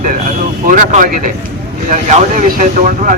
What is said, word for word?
ಅದು ಪೂರಕವಾಗಿದೆ. ಯಾವುದೇ ವಿಷಯ ತಗೊಂಡ್ರು